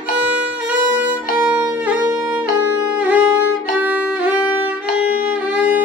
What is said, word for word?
(no speech)